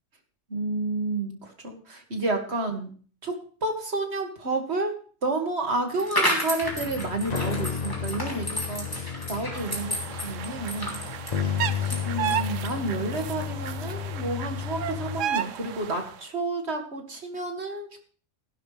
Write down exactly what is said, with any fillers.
음 그죠. 이게 약간 촉법소년법을 너무 악용하는 사례들이 많이 나오고 있으니까 이런 얘기가 나오고 있는 것 같기는 해요. 지금 만 열네 살이면은 뭐 한 중학교 삼 학년 그리고 낮추자고 치면은